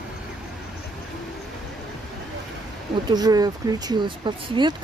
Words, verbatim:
Вот уже включилась подсветка.